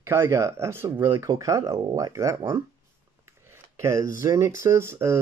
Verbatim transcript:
Kyogre, that's a really cool card. I like that one. Okay, Zernixes